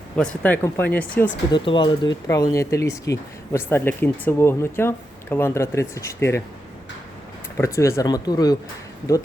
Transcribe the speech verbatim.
Вас вітає компанія Steels. Підготували до відправлення італійський верстат для кінцевого гнуття Calandra тридцять чотири. Працює з арматурою до